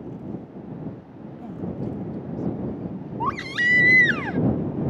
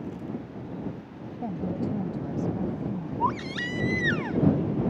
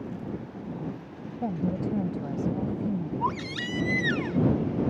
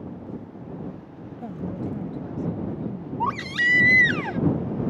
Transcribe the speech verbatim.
Then return to us while